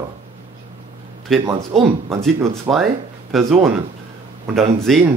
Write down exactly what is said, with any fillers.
Dreht man es um, man sieht nur zwei Personen und dann sehen